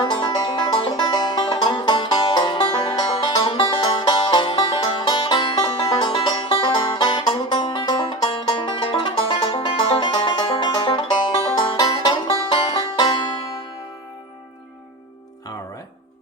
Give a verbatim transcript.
(no speech)